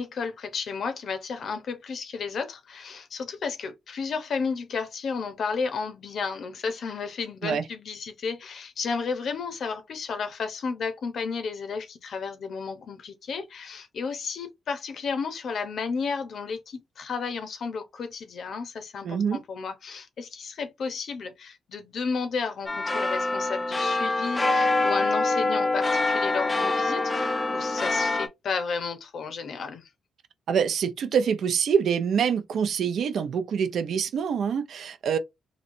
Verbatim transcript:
école près de chez moi qui m'attire un peu plus que les autres, surtout parce que plusieurs familles du quartier en ont parlé en bien, donc ça, ça m'a fait une bonne Ouais. publicité. J'aimerais vraiment en savoir plus sur leur façon d'accompagner les élèves qui traversent des moments compliqués et aussi particulièrement sur la manière dont l'équipe travaille ensemble au quotidien, hein, ça c'est important Mmh. pour moi. Est-ce qu'il serait possible de demander à rencontrer le responsable du suivi ou un enseignant en particulier lors d'une visite ou ça se fait pas vraiment trop en général? Ah bah, c'est tout à fait possible et même conseillé dans beaucoup d'établissements, hein.